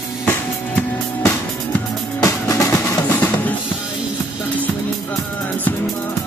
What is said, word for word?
(no speech)